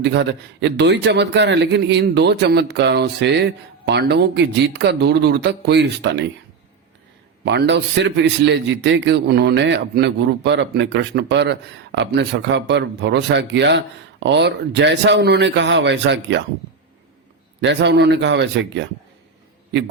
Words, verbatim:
दिखाता है। ये दो ही चमत्कार है, लेकिन इन दो चमत्कारों से पांडवों की जीत का दूर दूर तक कोई रिश्ता नहीं। पांडव सिर्फ इसलिए जीते कि उन्होंने अपने गुरु पर, अपने कृष्ण पर, अपने सखा पर भरोसा किया और जैसा उन्होंने कहा वैसा किया, जैसा उन्होंने कहा वैसे किया।